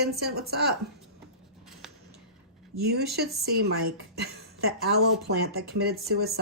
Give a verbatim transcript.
Vincent, what's up? You should see Mike, the aloe plant that committed suicide.